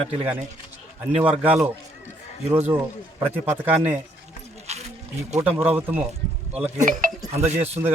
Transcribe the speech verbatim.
పార్టీలు కానీ అన్ని వర్గాలు ఈరోజు ప్రతి పథకాన్ని ఈ కూటమి ప్రభుత్వము వాళ్ళకి అందజేస్తుంది.